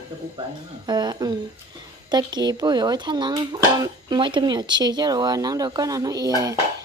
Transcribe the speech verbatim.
ờ ừ ta kỳ bùi ơi thằng nắng mỗi tụi mình chỉ cho rồi nắng đâu có nào nó ie